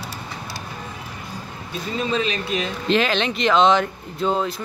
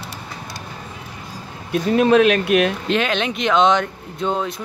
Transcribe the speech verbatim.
कितनी number Elon की है? ये एलन की, और जो इसमें